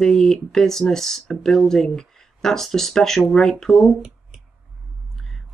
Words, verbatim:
the business building. That's the special rate pool.